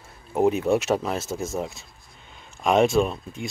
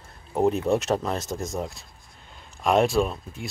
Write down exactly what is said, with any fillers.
Oh, die Werkstattmeister gesagt. Also, in diesem